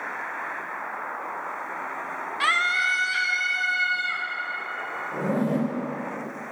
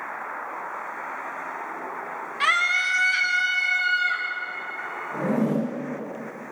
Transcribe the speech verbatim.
(no speech)